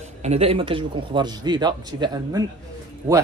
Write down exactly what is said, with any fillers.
انا دائما كتجيب لكم اخبار جديده ابتداء من